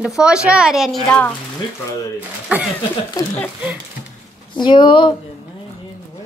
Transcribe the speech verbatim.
For sure, Anita. You.